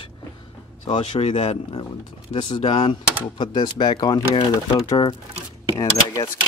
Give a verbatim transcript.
So I'll show you that. This is done. We'll put this back on here, the filter, and that gets